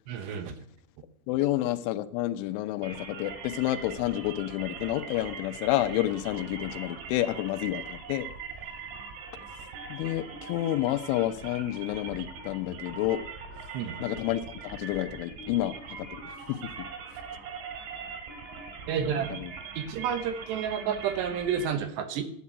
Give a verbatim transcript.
うんうん。土曜の朝がさんじゅうななまで下がって、で、その後さんじゅうごてんきゅうまで行って、治ったやんってなってたら、夜にさんじゅうきゅうてんいちまで行って、あ、これまずいわってなって、で、今日も朝はさんじゅうななまで行ったんだけど、うん。なんかたまにはちどぐらいとか、今測ってる。え、じゃあ、一番直近で測ったタイミングで さんじゅうはち？